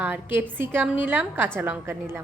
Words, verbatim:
আর capsicum নিলাম, কাঁচা লঙ্কা নিলাম।